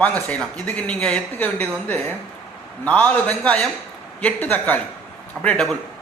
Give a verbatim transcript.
வாங்க செய்யலாம். இதுக்கு நீங்கள் எடுத்துக்க வேண்டியது வந்து நாலு வெங்காயம், எட்டு தக்காளி, அப்படியே டபுள்.